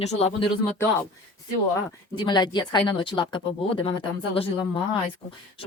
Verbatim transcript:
Що лапу не розмотав. Все, Ді молодець, хай на ночь лапка побуде. Мама там заложила майську.